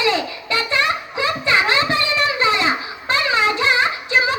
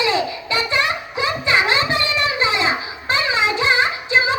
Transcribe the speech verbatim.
त्याचा खूप चांगला परिणाम झाला. पण माझ्या